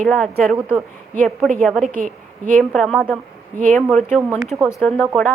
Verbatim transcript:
ఇలా జరుగుతూ ఎప్పుడు ఎవరికి ఏం ప్రమాదం, ఏ మృత్యు ముంచుకొస్తుందో కూడా